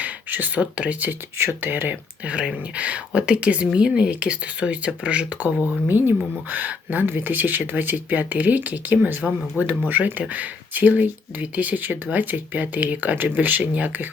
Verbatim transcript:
шістсот тридцять чотири гривні. От такі зміни, які стосуються прожиткового мінімуму на дві тисячі двадцять п'ятий рік, які ми з вами будемо жити цілий дві тисячі двадцять п'ятий рік, адже більше ніяких